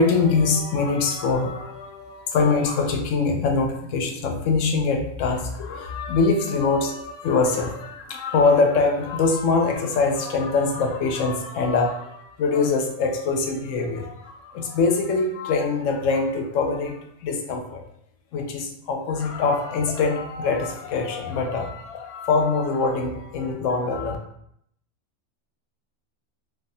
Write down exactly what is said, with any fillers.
Waiting gives minutes for five minutes for checking a notification or finishing a task. Beliefs rewards yourself. Over the time, those small exercise strengthens the patience and uh, reduces explosive behavior. It's basically training the brain to tolerate discomfort, which is opposite of instant gratification, but uh, far more rewarding in longer run.